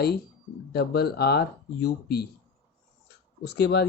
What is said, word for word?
I double R U P. उसके बाद